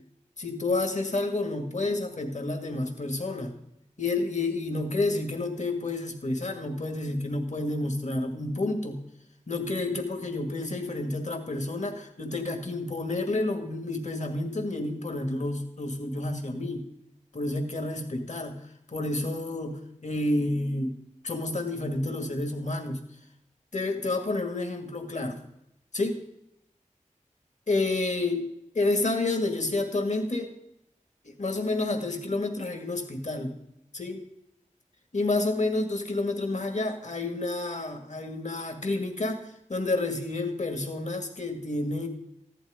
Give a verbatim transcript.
Si tú haces algo, no puedes afectar a las demás personas. Y, el, y, y no quiere decir que no te puedes expresar, no puedes decir que no puedes demostrar un punto. No quiere decir que porque yo piense diferente a otra persona, yo tenga que imponerle lo- mis pensamientos ni él imponer los, los suyos hacia mí. Por eso hay que respetar. Por eso eh, somos tan diferentes los seres humanos. Te, te voy a poner un ejemplo claro. ¿Sí? Eh, en esta vía donde yo estoy actualmente, más o menos a tres kilómetros hay un hospital, ¿sí? Y más o menos dos kilómetros más allá hay una, hay una clínica donde reciben personas que tienen